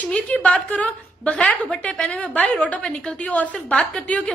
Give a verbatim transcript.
कश्मीर की बात करो, बगैर दुपट्टे पहने हुए बाहर रोडों पे निकलती हो और सिर्फ बात करती हो कि